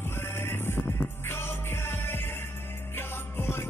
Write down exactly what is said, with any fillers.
(no speech)